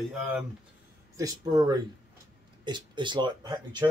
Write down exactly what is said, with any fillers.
Um, this brewery, it's, it's like Hackney Church.